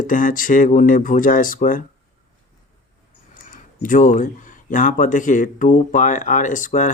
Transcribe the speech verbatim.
देते हैं छः गुने भुजा स्क्वायर जोड़ यहाँ पर देखिए टू पाई आर स्क्वायर